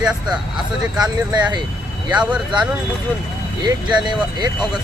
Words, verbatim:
जास्त असं जे काल निर्णय आहे यावर जाणून बुजून एक जानेवारी एक ऑगस्ट